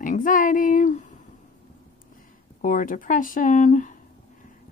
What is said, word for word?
anxiety or depression,